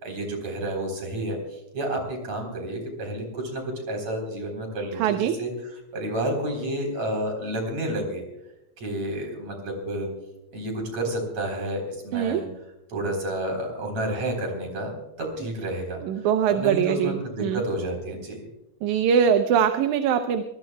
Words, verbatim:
ये जो कह रहा है वो सही है। या आप एक काम करिए कि पहले कुछ न कुछ ऐसा जीवन में कर हाँ लीजिए जी। जिससे परिवार को ये अ, लगने लगे कि मतलब ये कुछ कर सकता है, हुँ। इसमें थोड़ा-सा हुनर है करने का, तब ठीक रहेगा। बहुत नहीं तो बढ़िया, जी। उसमें फिर हुँ। दिक्कत हो जाती है। जी। जी, ये जो आखिरी में जो आपने